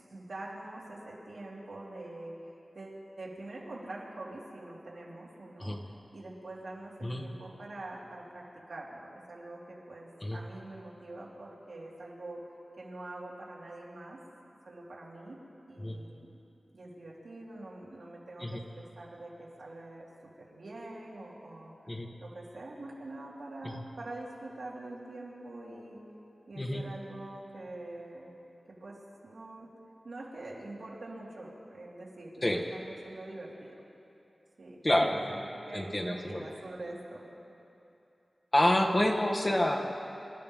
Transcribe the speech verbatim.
darnos ese tiempo de, de, de primero encontrar un hobby si no tenemos uno ujú, y después darnos el ujú, tiempo para, para practicarlo. Es algo que pues a ujú, mí me motiva porque es algo que no hago para nadie más, solo para mí ujú, y, y es divertido, no, no me tengo que ujú, estresar de que salga súper bien o, o ujú, lo que sea, más que nada para, para disfrutar del tiempo y, y ujú, hacer algo que, que pues no, no es que importe mucho en decir, lo sí, estás haciendo divertido. Sí, claro, no sé, ¿qué, qué entiendo esa parte. opinas sobre esto? Ah, bueno, o sea